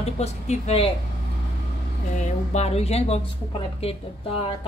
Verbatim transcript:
Depois que tiver é, o barulho, gente, vou desculpar, né? Porque tá, tá